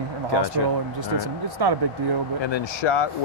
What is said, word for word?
in the gotcha. hospital and just did right. some. It's not a big deal, but and then shot.